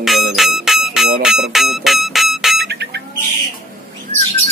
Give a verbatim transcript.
Suara perkutut.